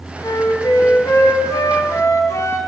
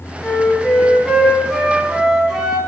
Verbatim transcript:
(no speech)